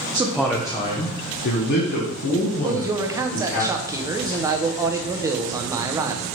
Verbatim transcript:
Once upon a time, there lived a poor woman. Hold your accounts at the shopkeepers, and I will audit your bills on my arrival.